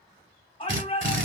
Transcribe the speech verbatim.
Are you ready?